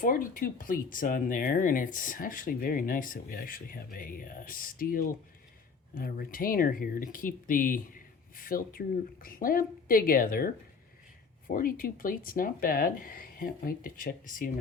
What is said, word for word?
forty-two pleats on there, and it's actually very nice that we actually have a uh, steel uh, retainer here to keep the filter clamped together. forty-two pleats, not bad. Can't wait to check to see them.